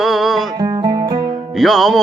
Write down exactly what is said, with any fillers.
Yağmur